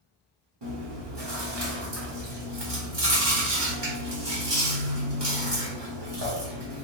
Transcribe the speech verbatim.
(no speech)